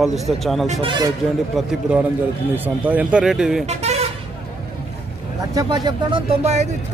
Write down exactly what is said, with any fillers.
వాళ్ళు చూస్తే channel subscribe చేయండి. ప్రతి బుధవారం జరుగుతుంది ఈ సంత. ఎంత రేట్ ఇది? లక్ష చెప్తాను, తొంభై ఐదు